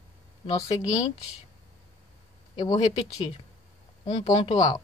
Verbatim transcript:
Nó seguinte, eu vou repetir um ponto alto.